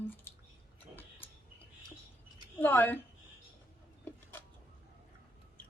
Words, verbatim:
อร่อย